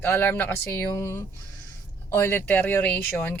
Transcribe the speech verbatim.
alarm na kasi yung oil deterioration,